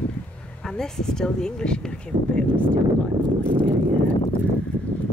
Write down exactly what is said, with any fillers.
And this is still the English looking bit, we've still got it. Yeah.